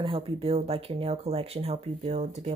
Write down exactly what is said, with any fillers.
help you build like your nail collection, help you build to be able